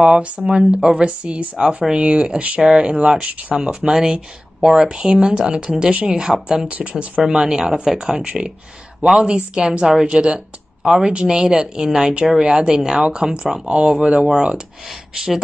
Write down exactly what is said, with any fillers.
If someone overseas offering you a share in large sum of money or a payment on the condition you help them to transfer money out of their country. While these scams are originated in Nigeria, they now come from all over the world. 是